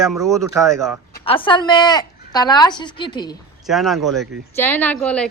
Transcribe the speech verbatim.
अमरूद उठाएगा। असल में तलाश इसकी थी चाइना गोले की, चाइना गोले